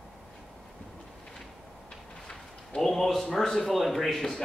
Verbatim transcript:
O most merciful and gracious God,